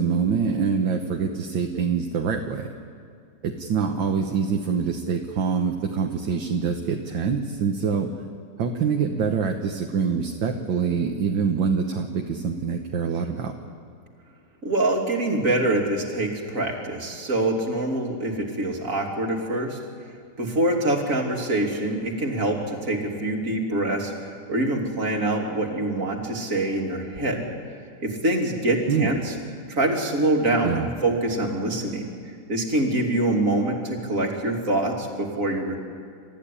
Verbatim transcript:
the moment and I forget to say things the right way. It's not always easy for me to stay calm if the conversation does get tense, and so how can I get better at disagreeing respectfully even when the topic is something I care a lot about? Well, getting better at this takes practice, so it's normal if it feels awkward at first. Before a tough conversation, it can help to take a few deep breaths or even plan out what you want to say in your head. If things get tense, try to slow down and focus on listening. This can give you a moment to collect your thoughts before you